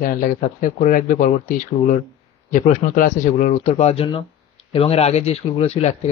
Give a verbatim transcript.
চ্যানেলটাকে সাবস্ক্রাইব করে রাখবে পরবর্তী স্কুলগুলোর যে প্রশ্ন উত্তর আছে সেগুলোর উত্তর পাওয়ার জন্য, এবং এর আগে যে স্কুলগুলো ছিল এক থেকে